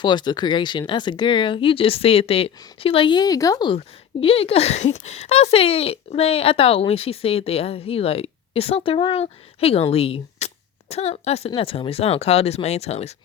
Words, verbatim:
forced the creation. I said, girl, you just said that. She's like, yeah, go. Yeah, go. I said, man, I thought when she said that, I, he like, is something wrong? He gonna leave. Tom, I said, not Thomas. I don't call this man Thomas.